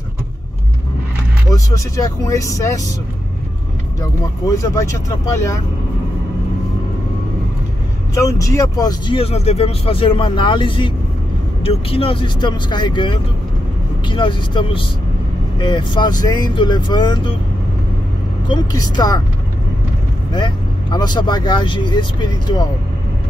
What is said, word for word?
Ou se você tiver com excesso de alguma coisa, vai te atrapalhar. Então, dia após dia, nós devemos fazer uma análise de o que nós estamos carregando, o que nós estamos é, fazendo, levando, como que está, né, a nossa bagagem espiritual.